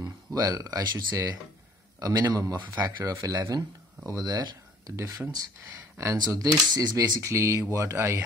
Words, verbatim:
well, I should say a minimum of a factor of eleven over there, the difference. And so this is basically what I